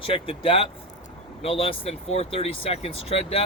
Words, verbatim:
Check the depth, no less than four thirty-seconds tread depth.